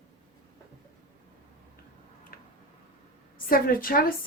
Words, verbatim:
Seven of Chalices.